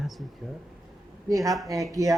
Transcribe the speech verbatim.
สีเขียวนี่ครับแอร์เกียร์